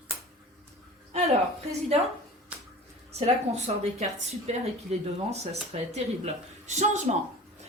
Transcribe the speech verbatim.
Alors, président, c'est là qu'on sort des cartes super et qu'il est devant, ça serait terrible. Changement.